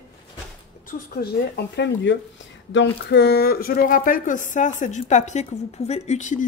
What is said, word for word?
tout ce que j'ai en plein milieu. Donc, euh, je le rappelle que ça, c'est du papier que vous pouvez utiliser.